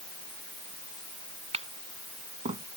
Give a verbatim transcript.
(no speech)